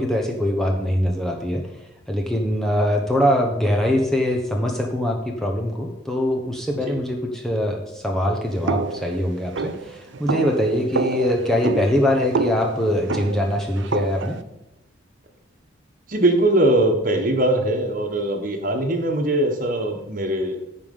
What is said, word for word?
तो ऐसी कोई बात नहीं नज़र आती है। लेकिन अ, थोड़ा गहराई से समझ सकूँ आपकी प्रॉब्लम को, तो उससे पहले जी। मुझे कुछ अ, सवाल के जवाब चाहिए होंगे आपसे। मुझे ये बताइए कि क्या ये पहली बार है कि आप जिम जाना शुरू किया है आपने? जी, बिल्कुल अ, पहली बार है और अभी हाल ही में मुझे ऐसा मेरे